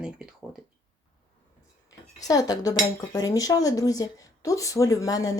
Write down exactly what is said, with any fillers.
не підходить. Все так добренько перемішали, друзі. Тут солі в мене